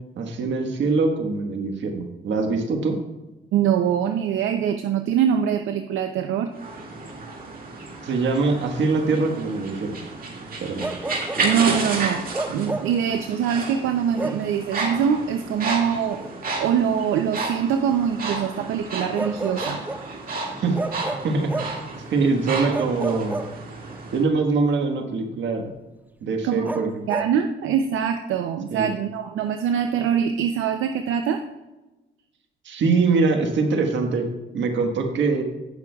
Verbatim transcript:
así en el cielo como en el infierno. ¿La has visto tú? No, ni idea, y de hecho no tiene nombre de película de terror. Se llama Así en la tierra como en el infierno. Pero bueno. No, pero no. Y de hecho, sabes que cuando me, me dices eso, es como, o lo, lo siento como incluso esta película religiosa. Sí, suena como, tiene más nombre de una película de fe. ¿Como porque... cristiana? Exacto. Sí. O sea, no, no me suena de terror. ¿Y, y sabes de qué trata? Sí, mira, está interesante. Me contó que